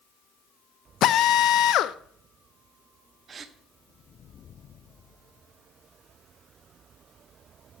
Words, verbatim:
(no speech)